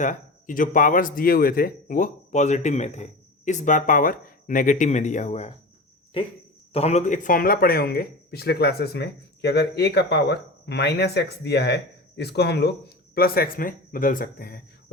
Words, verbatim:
था कि जो पावर्स दिए हुए थे वो पॉजिटिव में थे, इस बार पावर नेगेटिव में दिया हुआ है। ठीक, तो हम लोग एक फॉर्मूला पढ़े होंगे पिछले क्लासेस में कि अगर a का पावर माइनस एक्स दिया है इसको हम लोग प्लस एक्स में बदल सकते हैं।